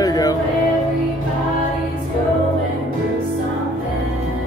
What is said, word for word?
There you go.